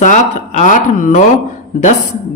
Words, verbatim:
सात आठ नौ दस